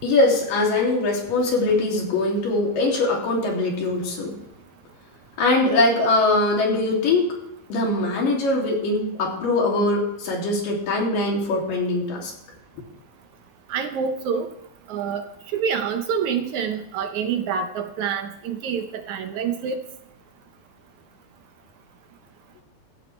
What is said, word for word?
Yes, assigning responsibility is going to ensure accountability also. And like, uh, then do you think the manager will in- approve our suggested timeline for pending task? I hope so. Uh, should we also mention uh, any backup plans in case the timeline slips?